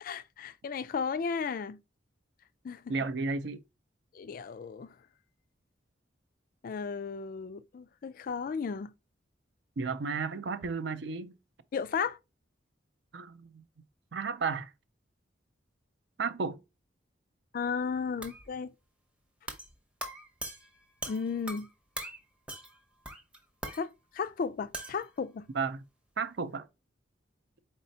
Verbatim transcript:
Cái này khó nha. Liệu gì đây chị? Liệu ờ, hơi khó nhờ. Được mà, vẫn có từ mà chị. Liệu pháp. Pháp à? Pháp phục. À, ok. Ừ. Khắc khắc phục à? Tháp phục à? Vâng, pháp phục ạ.